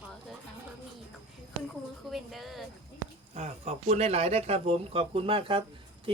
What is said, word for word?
ขอเกิดนังเพิ่มมีคุณครูคุณครูเวนเดอร์อ่าขอบคุณหลายๆด้วยครับผมขอบคุณมากครับ